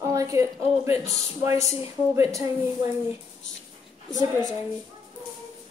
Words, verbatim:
I like it a little bit spicy, a little bit tangy when you zipper zangy.